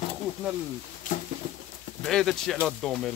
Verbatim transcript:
خوتنا بعيد هادشي على الدومين